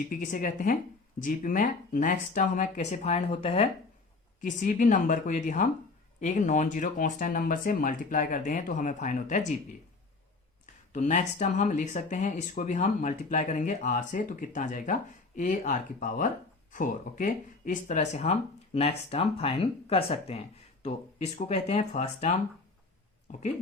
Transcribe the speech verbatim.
GP किसे कहते हैं? जीपी में नेक्स्ट टर्म हमें कैसे फाइंड होता है? किसी भी नंबर को यदि हम एक नॉन जीरो कांस्टेंट नंबर से मल्टीप्लाई कर दें तो हमें फाइंड होता है जीपी। तो नेक्स्ट टर्म हम लिख सकते हैं, इसको भी हम मल्टीप्लाई करेंगे आर से, तो कितना आ जाएगा? ए आर की पावर फोर। ओके, इस तरह से हम नेक्स्ट टर्म फाइंड कर सकते हैं। तो इसको कहते हैं फर्स्ट टर्म। ओके।